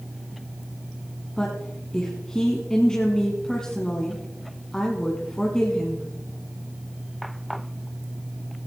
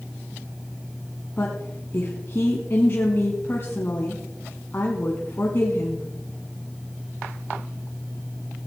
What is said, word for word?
But if he injure me personally, I would forgive him.